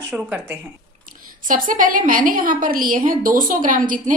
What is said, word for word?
शुरू करते हैं। सबसे पहले मैंने यहाँ पर लिए हैं दो सौ ग्राम जितने